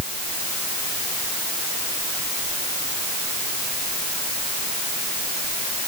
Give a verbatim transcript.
(no speech)